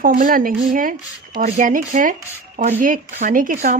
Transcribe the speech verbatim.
formula नहीं है, organic है और ये खाने के काम